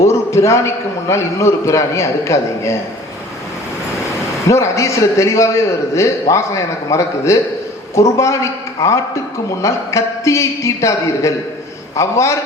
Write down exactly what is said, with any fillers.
ஒரு பிராணிக்கு முன்னால் இன்னொரு பிராணியை அறுக்காதீங்க. இன்னொரு ஹதீஸ்ல தெளிவாகவே வருது, வாசனை எனக்கு மறக்குது, குர்பானி ஆட்டுக்கு முன்னால் கத்தியை தீட்டாதீர்கள். அவ்வாறு